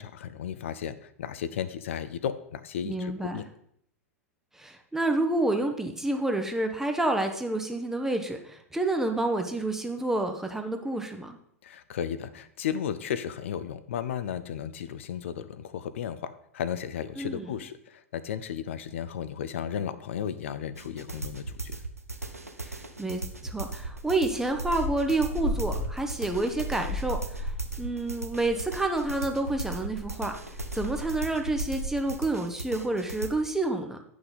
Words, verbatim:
很容易发现哪些天体在移动，哪些一直明白。不变。那如果我用笔记或者是拍照来记录星星的位置，真的能帮我记住星座和它们的故事吗？可以的，记录确实很有用，慢慢呢就能记住星座的轮廓和变化，还能写下有趣的故嗯，事。那坚持一段时间后，你会像认老朋友一样认出夜空中的主角。没错，我以前画过猎户座，还写过一些感受。嗯，每次看到它呢，都会想到那幅画。怎么才能让这些记录更有趣，或者是更系统呢？